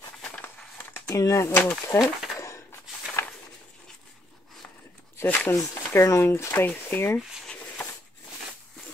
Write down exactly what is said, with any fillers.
in that little tuck. Just some journaling space here.